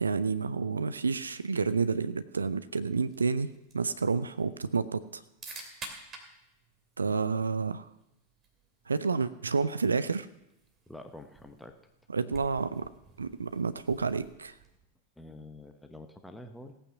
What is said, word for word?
يعني ما هو مفيش جرندة اللي بتعمل كده. مين تاني ماسكة رمح وبتتنطط؟ تا هيطلع مش رمح في الآخر. لا رمح متأكد. هيطلع م- م- مضحوك عليك. آه، لو مضحوك عليا هقول